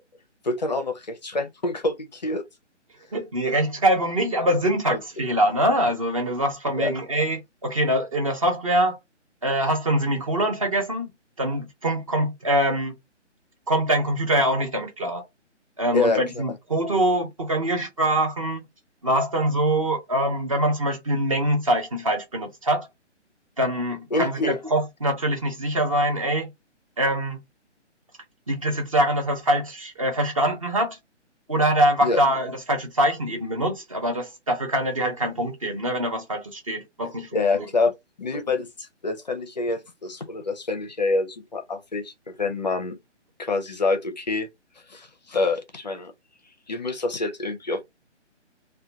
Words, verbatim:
Wird dann auch noch Rechtschreibung korrigiert? Nee, Rechtschreibung nicht, aber Syntaxfehler, ne? Also wenn du sagst von wegen, ey, okay, in der Software äh, hast du ein Semikolon vergessen, dann kommt, ähm, kommt dein Computer ja auch nicht damit klar. Ähm, ja, und bei diesen Proto-Programmiersprachen war es dann so, ähm, wenn man zum Beispiel ein Mengenzeichen falsch benutzt hat, dann kann okay. sich der Prof natürlich nicht sicher sein, ey, ähm, liegt das jetzt daran, dass er es falsch äh, verstanden hat? Oder hat er einfach ja. da das falsche Zeichen eben benutzt? Aber das, dafür kann er dir halt keinen Punkt geben, ne, wenn da was Falsches steht, was nicht funktioniert. Ja, klar. Nee, weil das, das fände ich ja jetzt, das, oder das fände ich ja, ja super affig, wenn man quasi sagt, okay, äh, ich meine, ihr müsst das jetzt irgendwie auf